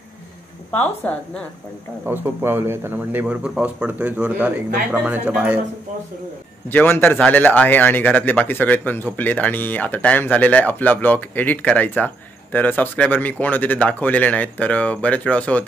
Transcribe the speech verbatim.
पावसात ना पाऊस खूप पावलोय आता मंडई भरपूर पाऊस पडतोय जोरदार एकदम प्रमाणाच्या बाहेर. जेवण तर झालेलं आहे आणि घरातले बाकी सगळे पण झोपलेत आणि आता टाइम झालेला आहे आपला ब्लॉग एडिट करायचा. तर सबस्क्रायबर मी कोण होते ते दाखवलेले नाहीत. तर बरेच वेळा असं होतं